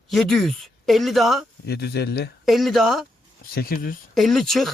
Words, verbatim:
yedi yüz. elli daha. yedi yüz elli. elli daha. sekiz yüz. elli çık.